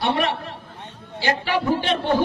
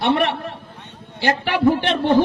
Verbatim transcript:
আমরা একটা ভোটের বহু